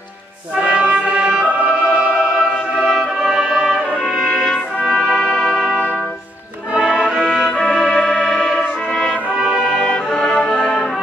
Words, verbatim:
(no speech)